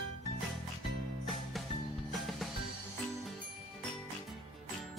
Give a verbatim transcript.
(no speech)